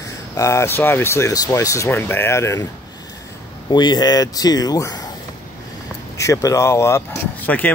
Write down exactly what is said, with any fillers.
Uh, so obviously the splices weren't bad, and we had to chip it all up. So I came